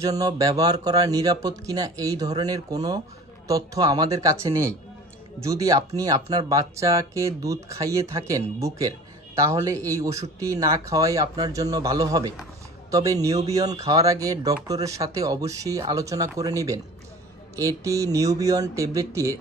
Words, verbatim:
জন্য ব্যবহার করা নিরাপদ কিনা এই ধরনের কোনো তথ্য আমাদের কাছে নেই। যদি আপনি আপনার বাচ্চাকে দুধ খাইয়ে থাকেন বুকের, তাহলে এই ওষুধটি না খাওয়াই আপনার জন্য ভালো হবে। তবে নিউবিয়ন খাওয়ার আগে ডক্টরের সাথে অবশ্যই আলোচনা করে নেবেন। এটি নিউবিয়ন ট্যাবলেটটি